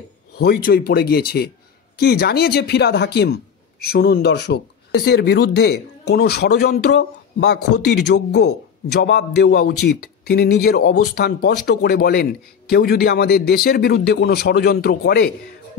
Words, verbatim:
হইচই পড়ে গিয়েছে। কি জানিয়েছে ফিরহাদ হাকিম শুনুন দর্শক। দেশের বিরুদ্ধে কোনো ষড়যন্ত্র বা ক্ষতির যোগ্য জবাব দেওয়া উচিত। তিনি নিজের অবস্থান স্পষ্ট করে বলেন, কেউ যদি আমাদের দেশের বিরুদ্ধে কোনো ষড়যন্ত্র করে